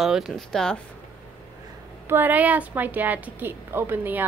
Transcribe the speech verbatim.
and stuff. But I asked my dad to keep open the